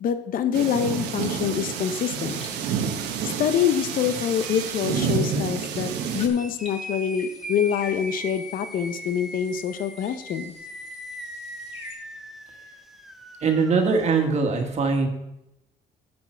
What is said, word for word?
but the underlying function is consistent. Studying historical rituals shows us that humans naturally rely on shared patterns to maintain social cohesion. And another angle I find